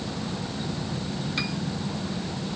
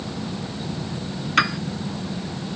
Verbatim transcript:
(no speech)